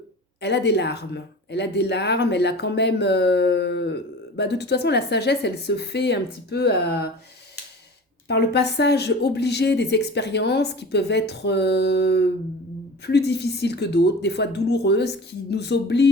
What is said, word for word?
elle a des larmes. Elle a des larmes, elle a quand même... euh, bah, de toute façon, la sagesse, elle se fait un petit peu à- par le passage obligé des expériences qui peuvent être euh, plus difficiles que d'autres, des fois douloureuses, qui nous obligent